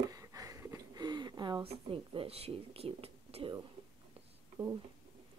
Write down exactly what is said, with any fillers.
I also think that she's cute too. So